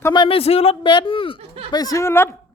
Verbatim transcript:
ทำไมไม่ซื้อรถเบนซ์ไปซื้อรถ